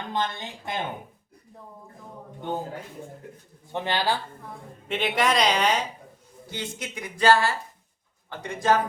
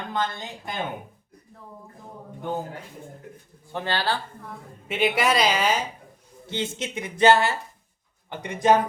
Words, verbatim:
मानले काय हो दो दो समझ आया ना। फिर ये कह रहे हैं कि इसकी त्रिज्या है और त्रिज्या हम